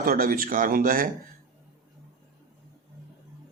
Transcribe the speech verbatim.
ਤੁਹਾਡਾ ਵਿਚਕਾਰ ਹੁੰਦਾ ਹੈ।